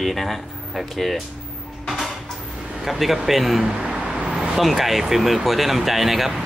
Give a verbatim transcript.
ดีนะฮะโอเคครับนี่ก็เป็นต้มไก่ฝีมือครัวเทพน้ำใจนะครับ